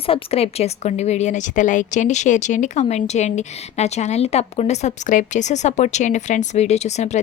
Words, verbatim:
Subscribe చేసుకోండి. Video నచ్చితే like చేయండి, షేర్ చేయండి, కామెంట్ చేయండి. నా ఛానల్ని తప్పకుండా సబ్స్క్రైబ్ చేసి సపోర్ట్ చేయండి ఫ్రెండ్స్. వీడియో చూసిన